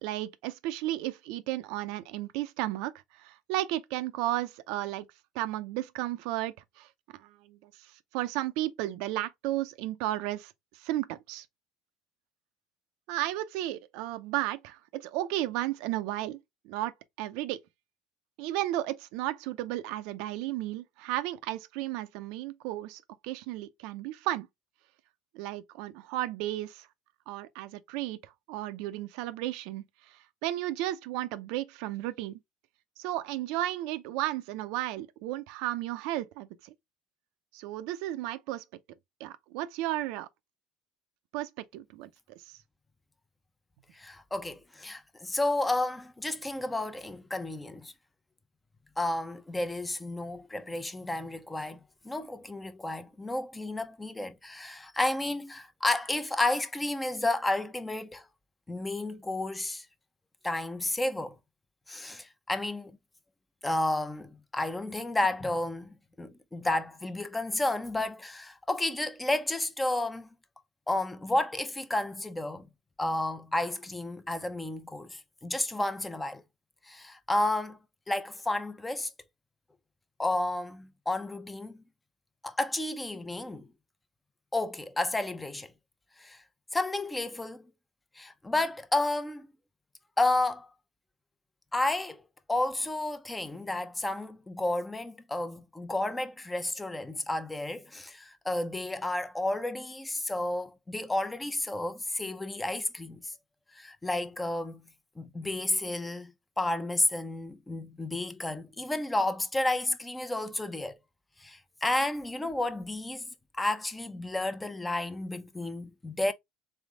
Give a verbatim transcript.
like especially if eaten on an empty stomach, like it can cause uh, like stomach discomfort and s- for some people the lactose intolerance symptoms. I would say, uh, but it's okay once in a while, not every day. Even though it's not suitable as a daily meal, having ice cream as the main course occasionally can be fun, like on hot days or as a treat or during celebration when you just want a break from routine. So enjoying it once in a while won't harm your health, I would say. So this is my perspective. Yeah, what's your uh, perspective towards this? Okay, so um, just think about inconvenience. Um, there is no preparation time required, no cooking required, no cleanup needed. I mean, I, if ice cream is the ultimate main course time saver, I mean, um, I don't think that um, that will be a concern. But okay, ju- let's just um, um, what if we consider uh, ice cream as a main course just once in a while, um, like a fun twist um, on routine, a a cheat evening, okay, a celebration, something playful. But um, uh, I also think that some gourmet uh, gourmet restaurants are there. Uh, they are already serve they already serve savory ice creams like um, basil, parmesan, bacon, even lobster ice cream is also there. And you know what? These actually blur the line between dead